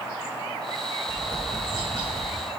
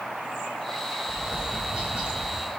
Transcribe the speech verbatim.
(no speech)